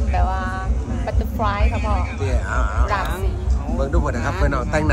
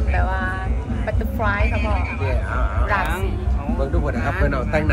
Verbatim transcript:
แต่ว่าบัตเตอร์ฟลายครับพ่อหลากสีเบิ่งดูเพิ่นนะครับเพิ่นเอาแต่ง